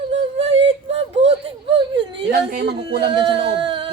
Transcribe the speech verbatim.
Mabait, mabuting pamilya. Ilan kayo magkukulam dyan sa loob?